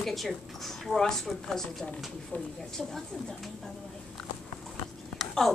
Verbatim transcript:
Get your crossword puzzle done before you get to So that. What's a dummy, by the way?